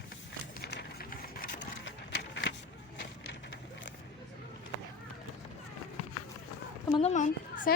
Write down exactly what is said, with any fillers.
Teman-teman, saya